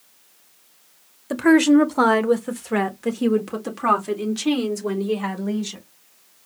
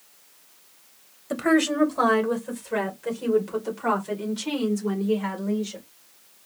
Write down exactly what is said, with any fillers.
The Persian replied with the threat that he would put the Prophet in chains when he had leisure.